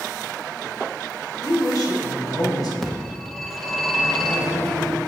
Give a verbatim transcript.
We worship you always.